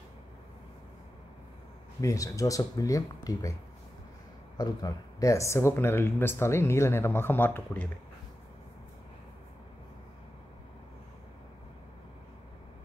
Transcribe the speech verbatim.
B answer Joseph William டீபை. அறுபத்தி நாலு days சிவப்பு நிற லிட்மஸ் தாளை நீல நிறமாக மாற்றக்கூடியது.